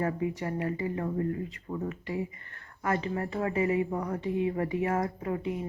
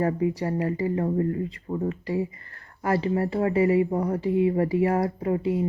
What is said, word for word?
Punjabi channel Dhillon village food ਉੱਤੇ ਅੱਜ ਮੈਂ ਤੁਹਾਡੇ ਲਈ ਬਹੁਤ ਹੀ ਵਧੀਆ ਪ੍ਰੋਟੀਨ